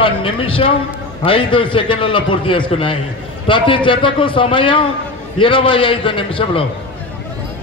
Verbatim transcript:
నిమిషం ఐదు సెకండ్లలో పూర్తి చేసుకున్నాయి. ప్రతి జతకు సమయం ఇరవై ఐదు నిమిషంలో.